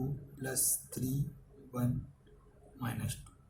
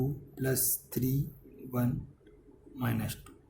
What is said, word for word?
plus three, one, minus two.